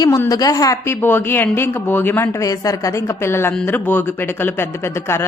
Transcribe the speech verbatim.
ముందుగా హ్యాపీ భోగి అండి. ఇంకా భోగి మంట వేశారు కదా, ఇంకా పిల్లలందరూ భోగి పిడకలు పెద్ద పెద్ద కర్ర